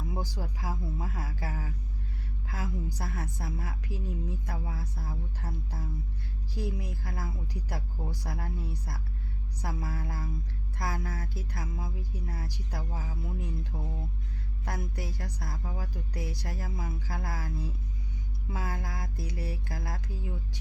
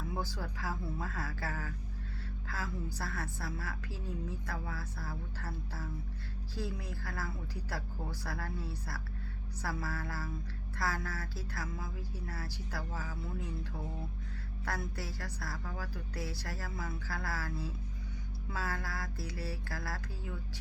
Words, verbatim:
บทสวดพาหุงมหากาพาหุงสหัสสมะพินิมมิตวาสาวุทันตังขีเมฆลังอุทิตโคสารเนสะสมาลังทานาทิธรรมวิธินาชิตวามุนินโทตันเตชะสาภวตุเตชยมังคลานิมาลาติเลกะละพิยุ